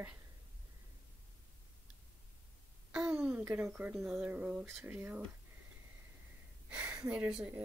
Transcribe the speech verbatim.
I'm gonna record another Roblox video later, so yeah.